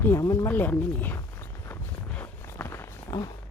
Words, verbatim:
อย่างมันมาแหลนนี่นี่เอา